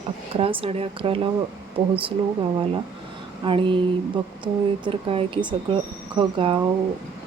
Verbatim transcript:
अकरा साडे अकराला पोहोचलो गावाला आणि बघतोय तर काय की सगळं अख्खं गाव